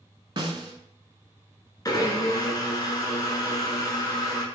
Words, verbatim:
(no speech)